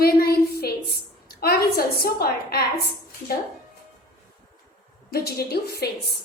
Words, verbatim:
juvenile phase, or is also called as the vegetative phase.